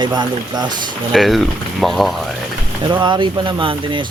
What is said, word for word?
five hundred plus. Oh my. Pero ari pa naman, tinesting